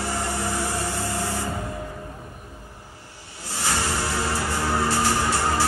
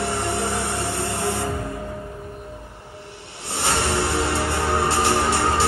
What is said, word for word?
(no speech)